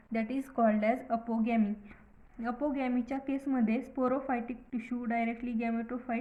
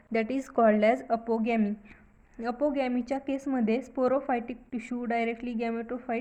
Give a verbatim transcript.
That is called as अपोगॅमी. अपोगॅमीच्या केसमध्ये स्पोरोफायटिक tissue directly गॅमेटोफाइट